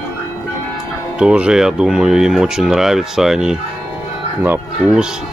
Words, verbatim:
Тоже, я думаю, им очень нравятся они на вкус.